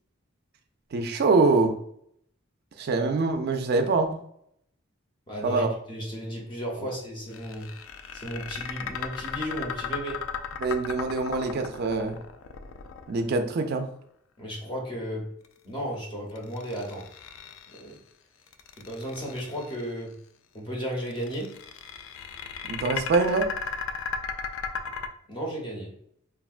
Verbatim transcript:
T'es chaud. Je savais même, moi, je savais pas, hein. Bah, Pas Drake, mal. je te je te l'ai dit plusieurs fois, c'est c'est mon, c'est mon petit, bi- mon petit bijou, mon petit bébé. Fallait me demander au moins les quatre, euh, les quatre trucs, hein. Mais je crois que. Non, je t'aurais pas demandé. Attends. J'ai pas besoin de ça, mais je crois que. On peut dire que j'ai gagné. Il t'en reste pas une là? Non, j'ai gagné.